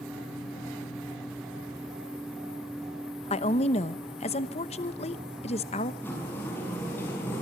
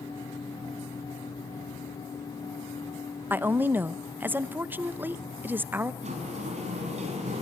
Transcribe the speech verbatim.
I only know, as unfortunately, it is our...